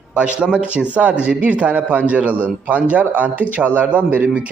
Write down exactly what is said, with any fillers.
Başlamak için sadece bir tane pancar alın. Pancar antik çağlardan beri mükemmel